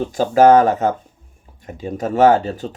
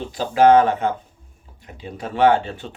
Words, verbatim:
สุดสัปดาห์ล่ะครับเดือนธันวาเดือนสุด